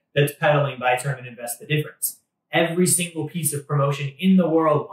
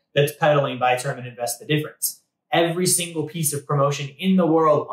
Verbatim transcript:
that's peddling buy term and invest the difference. Every single piece of promotion in the world